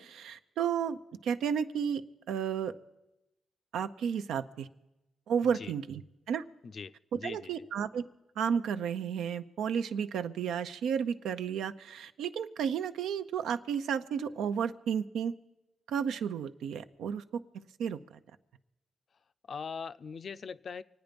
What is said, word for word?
तो कहते हैं ना कि अ, आपके हिसाब से जी, ओवरथिंकिंग, है ना? जी, होता है जी, ना जी, कि जी। आप एक काम कर रहे हैं, पॉलिश भी कर दिया, शेयर भी कर लिया, लेकिन कहीं न कहीं जो आपके हिसाब से जो ओवरथिंकिंग कब शुरू होती है और उसको कैसे रोका जाता है? अ, मुझे ऐसा लगता है